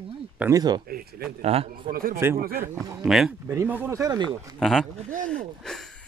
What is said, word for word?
Permiso. Excelente. Ajá. Vamos a conocer, vamos sí. a conocer. Bien. Venimos a conocer, amigo. Ajá.